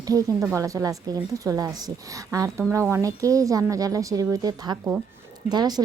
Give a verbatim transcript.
উঠেই কিন্তু বলা চলে আজকে কিন্তু চলে আসছি। আর তোমরা অনেকেই জানো যারা শিলিগুড়িতে থাকো, যারা